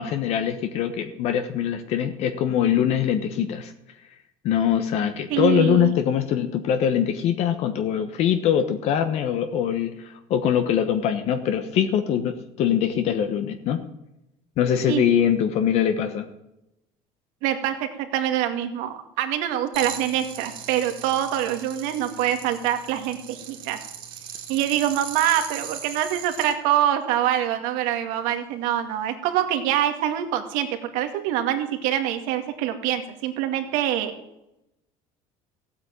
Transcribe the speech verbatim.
generales que creo que varias familias las tienen, es como el lunes de lentejitas, ¿no? O sea, que todos los lunes te Sí, comes tu, tu plato de lentejitas con tu huevo frito o tu carne o, o, el- o con lo que lo acompañes, ¿no? Pero fijo tu, tu lentejitas los lunes, ¿no? No sé si a ti sí, en tu familia le pasa. me pasa exactamente lo mismo. A mí no me gustan las menestras, pero todos los lunes no puede faltar las lentejitas. Y yo digo, mamá, pero ¿por qué no haces otra cosa o algo, no? Pero mi mamá dice, no, no, es como que ya es algo inconsciente, porque a veces mi mamá ni siquiera me dice a veces que lo piensa, simplemente